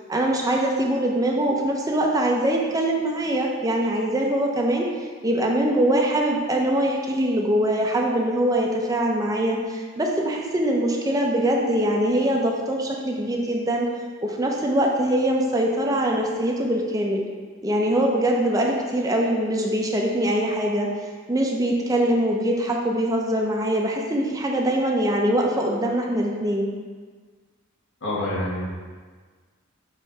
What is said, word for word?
أنا مش عايزة أسيبه لدماغه، وفي نفس الوقت عايزاه يتكلّم معايا، يعني عايزاه هو كمان يبقى من جوّاه حابب إن هو يحكي لي اللي جوّاه، حابب إن هو يتفاعل معايا، بس باحس إن المشكلة بجد يعني هي ضاغطاه بشكل كبير جدًا، وفي نفس الوقت هي مسيطرة على نفسيته بالكامل، يعني هو بجد بقى له كتير أوي مش بيشاركني أي حاجة، مش بيتكلّم وبيضحك وبيهزر معايا، باحس إن في حاجة دايمًا يعني واقفة قدّامنا إحنا الاتنين. آه يعني